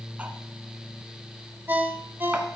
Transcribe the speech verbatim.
(no speech)